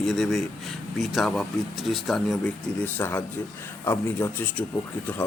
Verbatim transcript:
দিয়ে দেবে পিতা বা পিতৃস্থানীয় ব্যক্তিদের সাহায্যে আপনি যথেষ্ট উপকৃত হবেন।